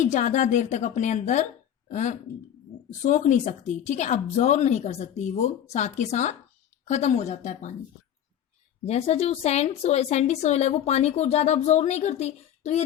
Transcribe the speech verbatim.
ज्यादा देर तक अपने अंदर सोख नहीं सकती, ठीक है, अब्जॉर्व नहीं कर सकती, वो साथ के साथ खत्म हो जाता है पानी। जैसा जो सैंड सैंडी सोइल है वो पानी को ज्यादा अब्जॉर्व नहीं करती, तो ये